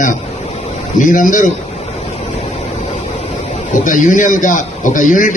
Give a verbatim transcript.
మీరందరూ ఒక యూనియన్ గా ఒక యూనిట్